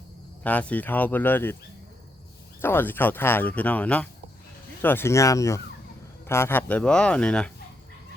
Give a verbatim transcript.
ตาสีเทาไปเลยดิเจ้าว่าสิเข้าท่าอยู่พี่น้องเนาะเจ้าสิงามอยู่ท่าทับได้บ่นี่นะ